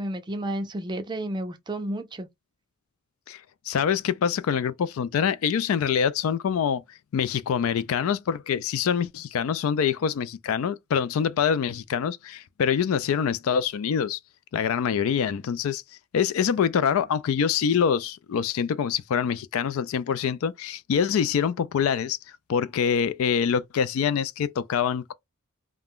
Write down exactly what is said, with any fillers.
me metí más en sus letras y me gustó mucho. ¿Sabes qué pasa con el Grupo Frontera? Ellos en realidad son como mexicoamericanos porque sí son mexicanos, son de hijos mexicanos, perdón, son de padres mexicanos, pero ellos nacieron en Estados Unidos, la gran mayoría. Entonces, es, es un poquito raro, aunque yo sí los, los siento como si fueran mexicanos al cien por ciento. Y ellos se hicieron populares porque eh, lo que hacían es que tocaban